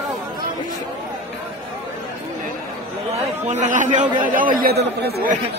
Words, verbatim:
phone लगाने हो गया, जाओ भैया तो